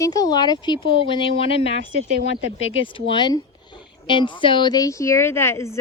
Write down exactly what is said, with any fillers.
think a lot of people, when they want a Mastiff, they want the biggest one. And so they hear that